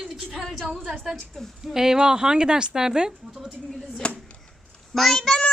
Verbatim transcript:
İki tane canlı dersten çıktım. Eyvah, hangi derslerde? Matematik, İngilizce. Ben... Ay ben